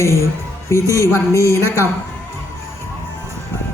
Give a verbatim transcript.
พิธีวันนี้นะครับ